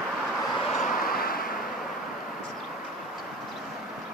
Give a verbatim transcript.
(no speech)